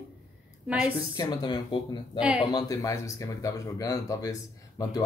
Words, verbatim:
Mas... Acho que o esquema também um pouco, né? Dava é. pra manter mais o esquema que tava jogando, talvez manter o